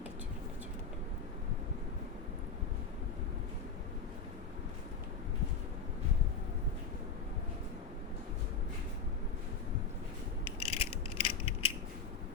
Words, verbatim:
(no speech)